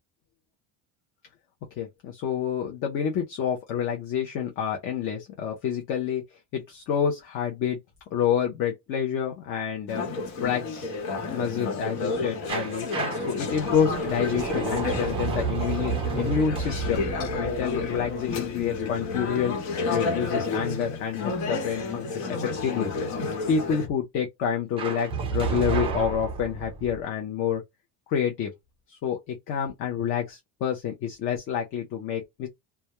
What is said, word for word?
Okay, so the benefits of relaxation are endless. Uh, physically, it slows heartbeat, lower blood pressure, and uh, relax muscles, as you said early. So it improves digestion and strengthens the immune immune system. Mentally, relaxation creates confusion, reduces anger, and helps the brain function effectively. People who take time to relax regularly are often happier and more creative. So, a calm and relaxed person is less likely to make mistakes